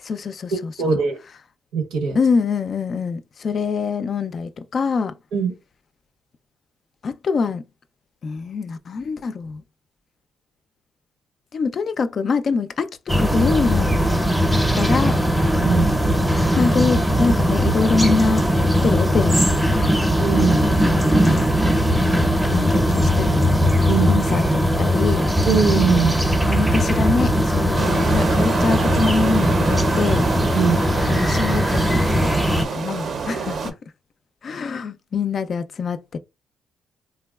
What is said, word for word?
そうそうそうそうそう。日光でできるやつ。うんうんうんうん。それ飲んだりとか、うん。あとは、うん、なんだろう。でもとにかく、まあでも秋とか冬になったら、まあで、なんかね、いろいろみんな人がオペラとか、うん。うん、行ったりしたり、コンサート行ったり、うん。何かしらね、そういうね、カルチャー的なものに触れてうん。楽しもうと思ってるのかな。みんなで集まって